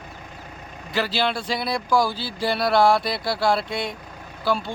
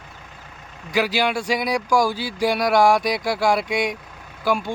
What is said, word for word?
ਗੁਰਜੰਟ ਸਿੰਘ ਨੇ ਭਾਊ ਜੀ ਦਿਨ ਰਾਤ ਇੱਕ ਕਰਕੇ ਕੰਪੂ